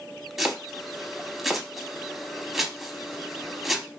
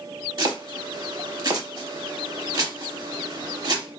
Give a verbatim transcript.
(no speech)